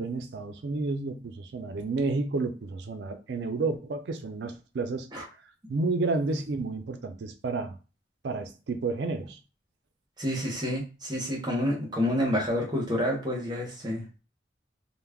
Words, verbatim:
en Estados Unidos, lo puso a sonar en México, lo puso a sonar en Europa, que son unas plazas muy grandes y muy importantes para, para este tipo de géneros. Sí, sí, sí, sí, sí, como un, como un embajador cultural, pues ya es... Eh...